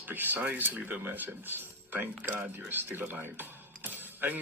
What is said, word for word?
Precisely the message. Thank God you're still alive.